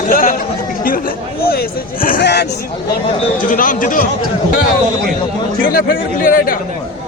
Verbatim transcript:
জিতু নাম জিতু